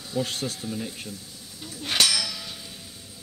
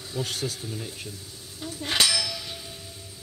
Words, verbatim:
Wash system in action.